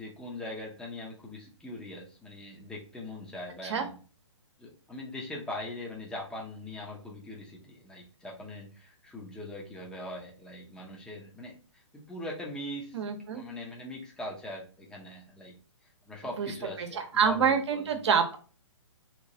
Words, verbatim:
যে কোন জায়গাটা নিয়ে আমি খুবই কিউরিয়াস, মানে দেখতে মন চায়। বা আমি দেশের বাইরে মানে জাপান নিয়ে আমার খুবই কিউরিসিটি, লাইক জাপানের সূর্যোদয় কিভাবে হয়, লাইক মানুষের মানে পুরো একটা মিক্স মানে মানে মিক্স কালচার এখানে, লাইক আপনার সবকিছু বুঝতে আছে। পেরেছি। আমার কিন্তু জাপ